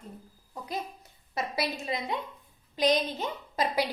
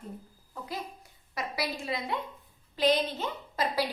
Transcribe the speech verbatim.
okay, perpendicular ಅಂದರೆ ಪ್ಲೇನಿಗೆ perpendicular